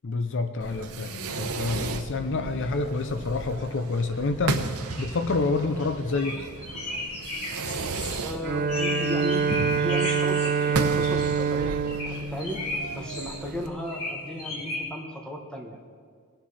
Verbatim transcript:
بالظبط ايوه فاهم. طب بس يعني لا، هي حاجه كويسه بصراحه وخطوه كويسه. طب انت بتفكر ولا برضه متردد زيي؟ آه، يعني هي مش تردد، هي خطط استثمارية ممكن تتعمل، بس محتاجينها قد إيه يعني، إن أنت تعمل خطوات تانية.